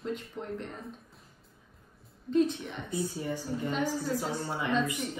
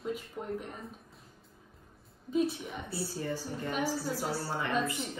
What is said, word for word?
Which boy band? B T S. B T S again, because it's the only one I understand.